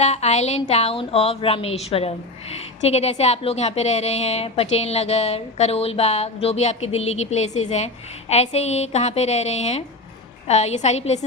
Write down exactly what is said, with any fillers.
The island town of Rameswaram. ठीक है, जैसे आप लोग यहाँ पे रह रहे हैं पटेल नगर, करोल बाग, जो भी आपकी दिल्ली की प्लेसेस हैं, ऐसे ही कहाँ पे रह रहे हैं, आ, ये सारी प्लेसेस